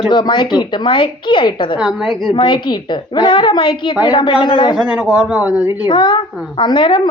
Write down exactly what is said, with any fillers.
മയക്കിയിട്ട് മയക്കിയായിട്ടത് മയക്കിയിട്ട് ഇവനാരാ മയക്കിയൊക്കെ ഇടാൻ പെണ്ണുങ്ങളെ? ഓർമ്മ വന്നത് അന്നേരം